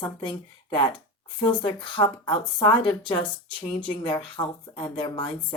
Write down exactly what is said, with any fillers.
something that fills their cup outside of just changing their health and their mindset.